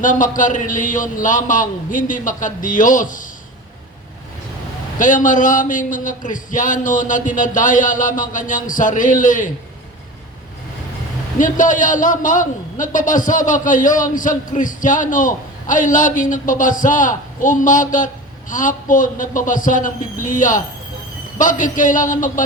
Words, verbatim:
na makareliyon lamang, hindi makadiyos. Kaya maraming mga Kristiyano na dinadaya lamang kanyang sarili. Dinadaya lamang. Nagbabasa ba kayo? Ang isang Kristiyano ay laging nagbabasa, umaga't hapon, nagbabasa ng Biblia. Bakit kailangan magbasa?